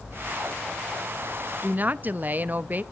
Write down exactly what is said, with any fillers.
Do not delay and obey